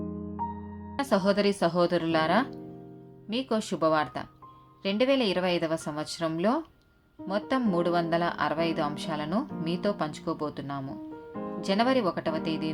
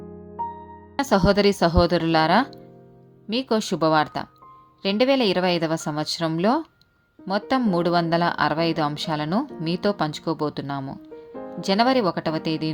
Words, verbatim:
సహోదరి సహోదరులారా, మీకు శుభవార్త. రెండు వేల ఇరవై ఐదవ సంవత్సరంలో మొత్తం మూడు వందల అరవై ఐదు అంశాలను మీతో పంచుకోబోతున్నాము. జనవరి ఒకటవ తేదీ